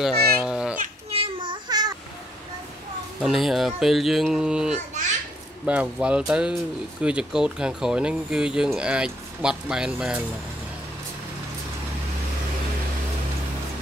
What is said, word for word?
anh nàyពេលយើងបាទវល់ទៅគឺជាកូដខាងក្រោយហ្នឹងគឺយើងអាចបត់បែនបាន